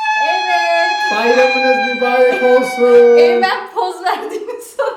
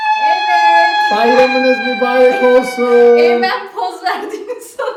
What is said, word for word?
Evet. Bayramınız mübarek olsun. Hemen poz verdiniz sana.